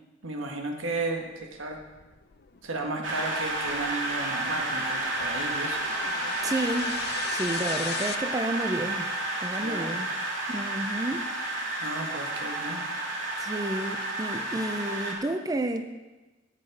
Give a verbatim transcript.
Me imagino que, que, claro, será más caro que, que una niña normal para ellos. Sí, sí, la verdad que es que pagan muy bien, pagan muy bien. Ujú. Ah, pues qué bien. Sí, ¿y, y tú qué?